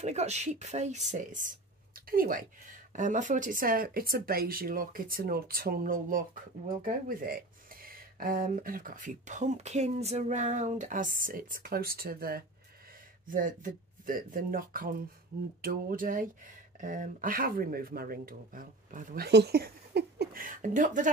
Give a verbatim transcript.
and it got sheep faces. Anyway, um, I thought it's a it's a beigey look, it's an autumnal look, we'll go with it. Um, and I've got a few pumpkins around as it's close to the the the the, the knock on door day. Um, I have removed my ring doorbell, by the way. And not that I